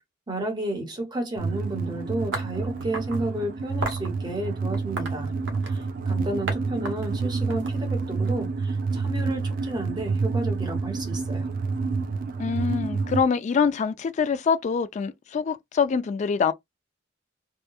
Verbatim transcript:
말하기에 익숙하지 않은 분들도 자유롭게 생각을 표현할 수 있게 도와줍니다. 간단한 투표나 실시간 피드백 등도 참여를 촉진하는 데 효과적이라고 할 수 있어요. 음, 그러면 이런 장치들을 써도 좀 소극적인 분들이